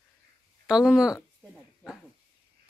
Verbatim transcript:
Dalını